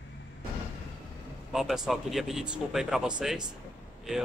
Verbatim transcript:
Bom, pessoal, queria pedir desculpa aí pra vocês.